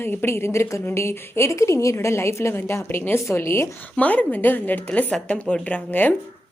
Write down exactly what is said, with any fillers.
இப்படி இருந்திருக்கணும்டி, எதுக்கு நீ என்னோட லைஃப்பில் வந்த அப்படின்னு சொல்லி மாறன் வந்து அந்த இடத்துல சத்தம் போடுறாங்க.